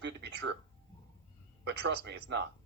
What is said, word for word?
good to be true. But trust me, it's not.